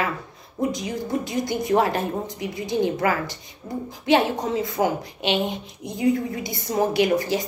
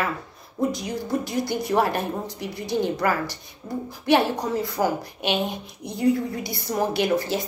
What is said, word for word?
Who do you who do you think you are that you want to be building a brand? Where are you coming from? Eh, you you you this small girl of yesterday.